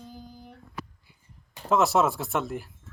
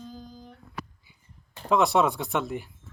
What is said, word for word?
बघा स्वराज कसं चालते.